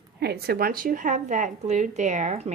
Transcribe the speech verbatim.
Alright, so once you have that glued there,